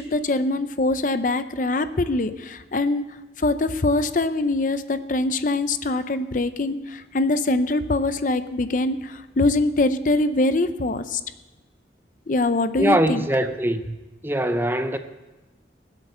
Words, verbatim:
The German force back rapidly, and for the first time in years, the trench lines started breaking, and the Central Powers like began losing territory very fast. Yeah, what do you Yeah, think? exactly. Yeah, yeah, and